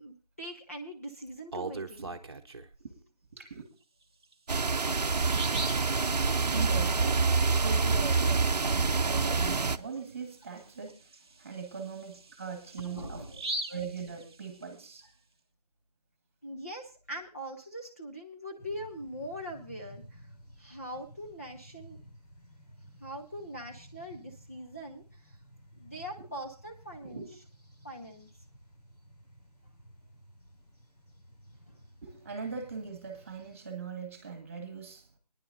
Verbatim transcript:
take any decision to Alder making. flycatcher. Policies, taxes, and economic uh, change of regular peoples. Yes, and also the student would be a more aware how to nation how to national decision their personal finance finance. Another thing is that financial knowledge can reduce